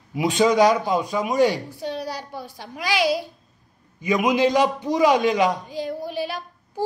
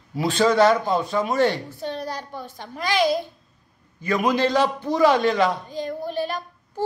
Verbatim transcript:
मुसळधार पावसामुळे मुसळधार पावसामुळे यमुनेला पूर आलेला यमुनेला